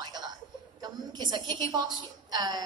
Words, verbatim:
㗎啦。咁其實 K K Box 誒、呃、